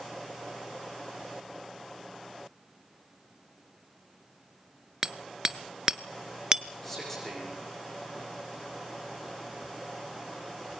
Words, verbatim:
sixteen,